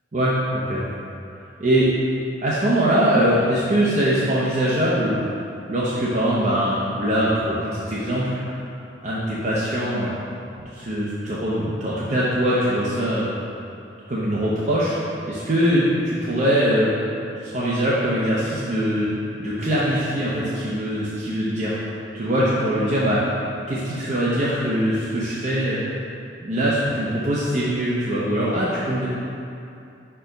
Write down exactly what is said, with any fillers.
Ouais, OK. Et à ce moment-là, heu, est-ce que ça serait envisageable lorsque par exemple, ben, là pour petit exemple, un de tes patients, heu, se te rem en tout cas toi tu vois ça comme une reproche, est-ce que tu pourrais, heu, ce serait envisageable comme exercice de de clarifier en fait ce qu'il veut ce qu'il veut te dire? Tu vois? Tu pourrais lui dire: «Bah, qu'est-ce qui te ferait dire que ce que je fais, là, ce que tu me proposes, c'est mieux?» tu vois? Ou alors: «Ah, tu peux me»